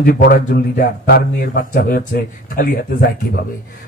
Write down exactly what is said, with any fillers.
যদি বড় একজন লিডার তার মেয়ের বাচ্চা হয়েছে খালি হাতে যায় কিভাবে?